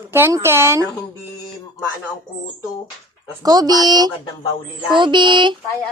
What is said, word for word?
Ken Ken. Na hindi maano ang kuto. Kobe. Kobe.